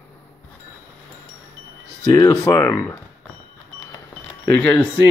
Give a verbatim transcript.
Still firm. You can see